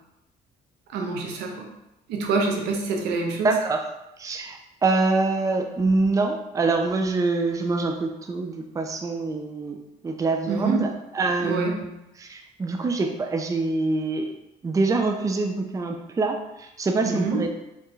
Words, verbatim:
À manger ça, quoi. Et toi, je sais pas si ça te fait la même chose? D'accord. Heu, non, alors moi je je mange un peu de tout, du poisson et et de la Mmh viande. mh. Ouais. Hem, du coup, j'ai pas j'ai déjà refusé de goûter un plat, je sais pas si on Mmh pourrait mh.